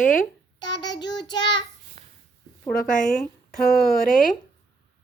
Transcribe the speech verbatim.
रे तरजुचा. पुढं काय थ रे